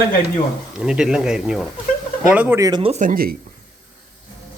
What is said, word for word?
എന്നിട്ട് എല്ലാം കരിഞ്ഞു പോകണം. മുളക് പൊടി ഇടുന്നു സഞ്ജയ്.